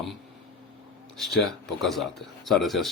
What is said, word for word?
ще показати. Зараз я